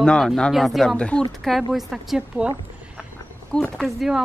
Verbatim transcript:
No, no, ja zdjęłam kurtkę, bo jest tak ciepło. Kurtkę zdjęłam.